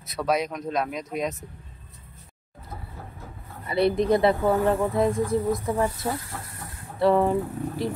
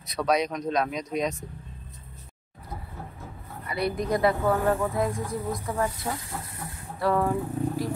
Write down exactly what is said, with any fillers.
সবাই এখন ধুলো, আমিও ধুয়ে আসি। আর এইদিকে দেখো আমরা কোথায় এসেছি বুঝতে পারছো তো।